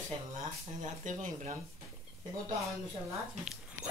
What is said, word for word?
Celular, já até lembrando. Você botou aonde no celular, tio?